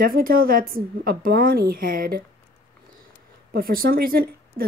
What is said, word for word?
Definitely tell that's a Bonnie head. But for some reason, the